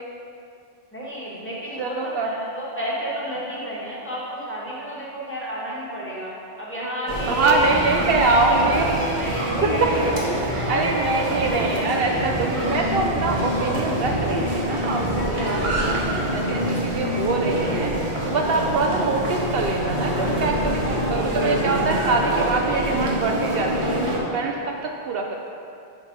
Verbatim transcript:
नहीं, लेकिन चलो दोनों करना तो पैसे तो लग ही रहे हैं, तो आपको शादी में तो देखो खैर आना ही पड़ेगा। अब यहाँ आके हाँ नहीं लेके आओगे। अरे मैं नहीं रही यार, ऐसा कुछ मैं तो अपना ओपिनियन रख रही थी ना, ऐसी ऐसी चीज़ें हो रही हैं, बस आप थोड़ा सा नोटिस कर लेना ना। तो क्या कभी कभी क्या होता है, शादी के बाद ये डिमांड बढ़ती जाती है, पेरेंट्स कब तक पूरा करते हैं।